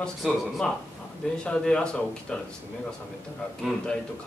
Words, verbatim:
そうですね。まあ電車で朝起きたらですね、目が覚めたら携帯とか